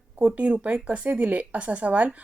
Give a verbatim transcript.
कोटी रुपये कसे दिले असा सवाल